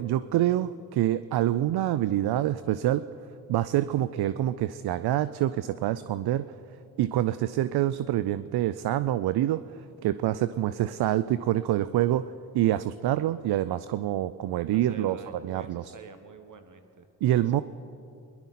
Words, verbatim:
Yo creo que alguna habilidad especial va a ser como que él como que se agache o que se pueda esconder y cuando esté cerca de un superviviente sano o herido, que él pueda hacer como ese salto icónico del juego y asustarlo y además como, como Eso herirlos o estaría, dañarlos. estaría muy bueno, ¿viste? Y el mo